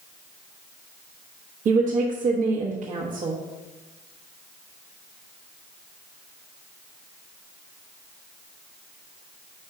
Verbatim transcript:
He would take Sydney into counsel.